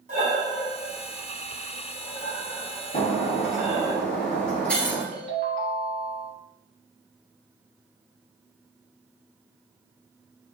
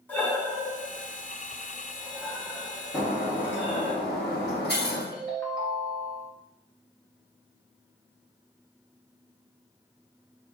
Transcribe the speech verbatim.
(no speech)